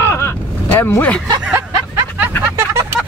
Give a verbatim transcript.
Em muốn